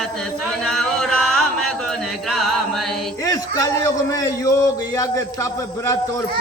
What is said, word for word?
सुनाओ राम गुण ग्राम। इस कलयुग में योग यज्ञ तप व्रत और